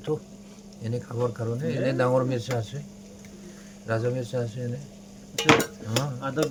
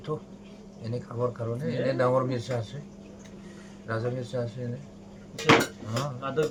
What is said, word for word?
তো এনে খাবার কারণে এনে ডাঙৰ মিৰ্চা আছে, ৰাজা মিৰ্চা আছে এনে।